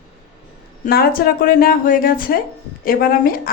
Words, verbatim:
নাড়াচাড়া করে নেওয়া হয়ে গেছে। এবার আমি